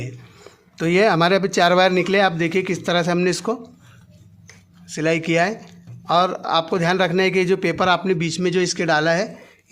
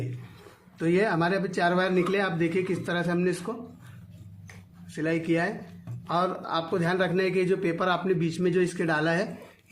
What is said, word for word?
तो ये हमारे अभी चार वायर निकले। आप देखिए किस तरह से हमने इसको सिलाई किया है। और आपको ध्यान रखना है कि जो पेपर आपने बीच में जो इसके डाला है